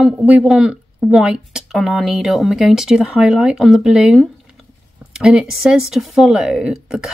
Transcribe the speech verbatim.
We want white on our needle, and we're going to do the highlight on the balloon, and it says to follow the